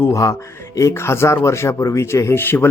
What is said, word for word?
हा एक हजार वर्षापूर्वीचे हे शिवलिंग